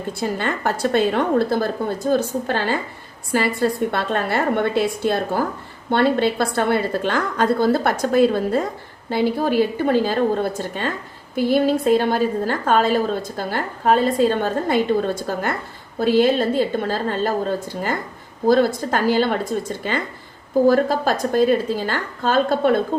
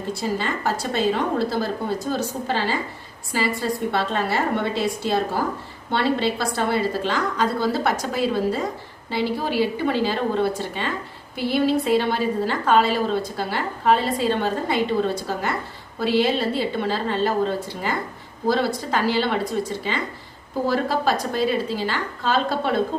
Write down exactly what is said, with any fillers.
கிச்சனில் பச்சை பயிரும் உளுத்தம் பருப்பும் வச்சு ஒரு சூப்பரான ஸ்நாக்ஸ் ரெசிபி பார்க்கலாங்க. ரொம்பவே டேஸ்டியாக இருக்கும். மார்னிங் பிரேக்ஃபாஸ்ட்டாகவும் எடுத்துக்கலாம். அதுக்கு வந்து பச்சை பயிர் வந்து நான் இன்றைக்கி ஒரு எட்டு மணி நேரம் ஊற வச்சுருக்கேன். இப்போ ஈவினிங் செய்கிற மாதிரி இருந்ததுன்னா காலையில் ஊற வச்சுக்கோங்க. காலையில் செய்கிற மாதிரி இருந்தால் நைட்டு ஊற வச்சுக்கோங்க. ஒரு ஏழுலேருந்து எட்டு மணி நேரம் நல்லா ஊற வச்சுருங்க. ஊற வச்சுட்டு தண்ணியெல்லாம் வடித்து வச்சுருக்கேன். இப்போ ஒரு கப் பச்சை பயிர் எடுத்திங்கன்னா கால் கப் அளவுக்கு